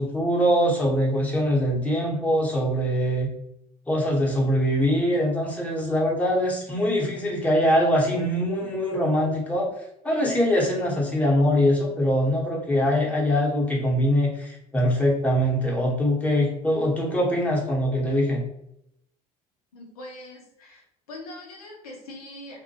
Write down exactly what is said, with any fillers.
futuro, sobre cuestiones del tiempo, sobre cosas de sobrevivir. Entonces, la verdad es muy difícil que haya algo así muy, muy romántico. Tal vez sí haya escenas así de amor y eso, pero no creo que hay- haya algo que combine perfectamente. ¿O tú qué, o tú qué opinas con lo que te dije? Pues, pues no, yo digo que sí